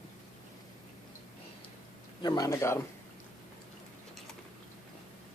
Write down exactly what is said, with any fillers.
Never mind, I got him.